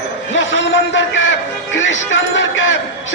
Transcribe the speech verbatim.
মুসলমানদেরকে, খ্রিস্টানদেরকে